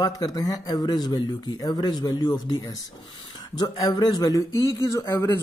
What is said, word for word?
बात करते हैं एवरेज वैल्यू की, average value of the S. जो एवरेज वैल्यू ई की जो एवरेज